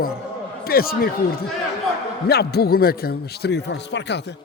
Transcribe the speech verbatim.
Pes mi curti. Mi ha buco me che stri, sparcate.